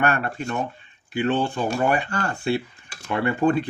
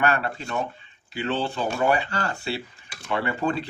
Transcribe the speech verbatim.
มากนะพี่น้องกิโลสองร้อยห้าสิบหอยแมงภู่นี่